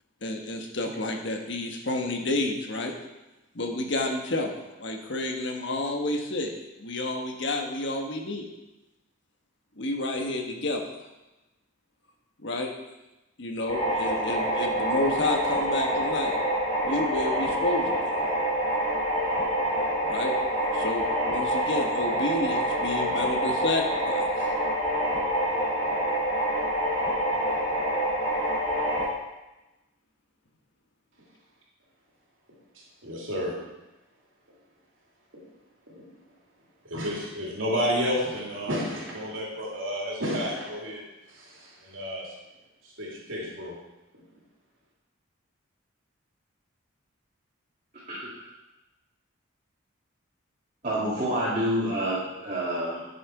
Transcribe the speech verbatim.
and, and stuff like that, these phony days, right? But we got each other. Like Craig and them always said, we all we got, we all we need. We right here together, right? You know, and, and if the Most High come back tonight, we where we supposed to be, right? So once again, obedience being better than sacrifice. Yes, sir. If it's, if nobody else, then uh, we'll let uh, Hezekiah go ahead and uh, state your case, bro. Uh, before I do, uh, uh,